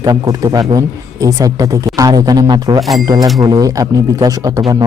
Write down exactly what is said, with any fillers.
Income করতে পারবেন এই সাইটটা থেকে। আর এখানে মাত্র এক ডলার হলে আপনি বিকাশ অথবা